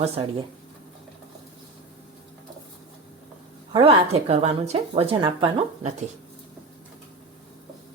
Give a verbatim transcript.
ઘસાડીએ. હળવા હાથે કરવાનું છે, વજન આપવાનું નથી.